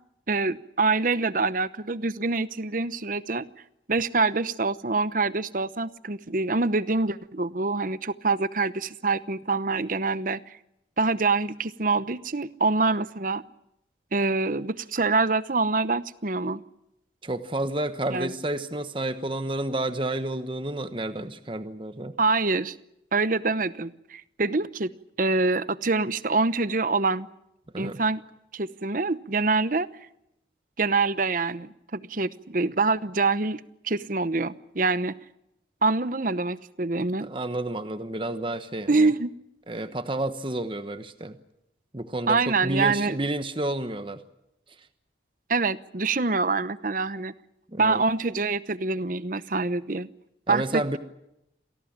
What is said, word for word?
e, aileyle de alakalı. Düzgün eğitildiğin sürece beş kardeş de olsan, on kardeş de olsan sıkıntı değil. Ama dediğim gibi bu, bu hani çok fazla kardeşi sahip insanlar genelde daha cahil kesim olduğu için onlar mesela e, bu tip şeyler zaten onlardan çıkmıyor mu? Çok fazla kardeş Yani sayısına sahip olanların daha cahil olduğunu nereden çıkardın böyle? hayır, öyle demedim. Dedim ki e, atıyorum işte on çocuğu olan Aha. insan kesimi genelde genelde yani tabii ki hepsi değil daha cahil kesim oluyor. Yani anladın ne demek istediğimi? Anladım anladım. Biraz daha şey yani e, patavatsız oluyorlar işte. Bu konuda çok Aynen bilinçli, yani bilinçli olmuyorlar. evet düşünmüyorlar mesela hani ben Evet. on çocuğa yetebilir miyim vesaire diye. Ya mesela Bahset